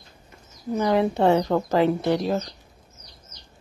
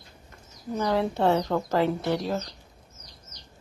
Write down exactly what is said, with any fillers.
Una venta de ropa interior.